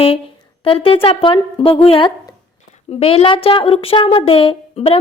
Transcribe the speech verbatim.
तर तेच आपण बघूयात. बेलाच्या वृक्षामध्ये ब्रह्म